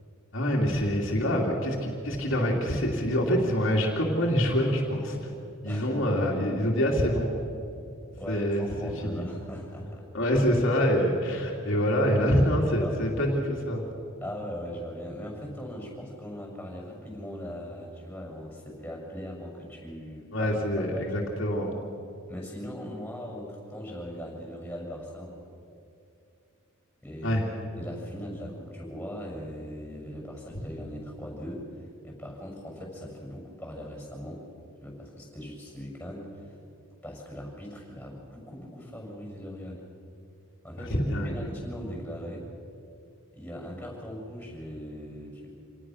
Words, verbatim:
Ah ouais, mais c'est c'est grave. Qu'est-ce qui qu'est-ce qui leur est c'est c'est en fait, ils ont réagi comme moi les joueurs, je pense. Ils ont, heu, ils ont dit: «Ah c'est bon, Ouais, c'est c'est fini». Ouais, c'est ça et et voilà et là, non, c'est Ah. c'est pas du tout ça. Ah ouais, ouais, je vois bien. Mais en fait, on a je pense qu'on en a parlé rapidement là, tu vois? On s'était appelé avant que tu Ouais, partes c'est là-bas. exactement. Mais sinon, moi, entre-temps, j'ai regardé le Real Barça Ouais. et et la finale de la Coupe du Roi et il y avait le Barça qui a gagné trois deux. Et par contre, en fait, ça fait beaucoup parler récemment, tu vois? Parce que c'était juste ce week-end, parce que l'arbitre, il a beaucoup, beaucoup favorisé le Real. En Ah, fait, il y a c'est des dingue. pénaltys non déclarés, il y a un carton rouge et tu